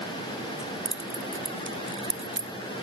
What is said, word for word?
(no speech)